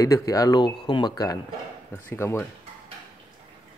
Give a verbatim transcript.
lấy được cái alo không mặc cản. Xin cảm ơn.